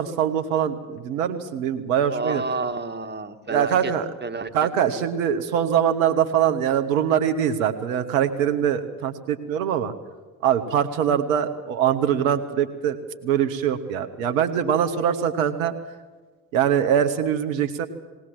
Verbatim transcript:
Salma falan dinler misin? Benim bayağı hoşuma gider. Aa, Ya felaket kanka, felaket. kanka şimdi son zamanlarda falan yani durumlar iyi değil zaten. Yani karakterini de tasvip etmiyorum ama abi parçalarda o underground rapte böyle bir şey yok ya. Ya bence bana sorarsan kanka yani eğer seni üzmeyeceksem